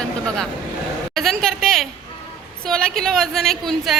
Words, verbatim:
बघा वजन करते सोळा किलो वजन आहे कुंचा.